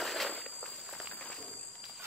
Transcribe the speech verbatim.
(no speech)